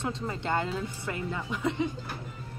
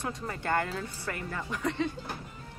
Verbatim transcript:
Talk to my dad and then frame that one.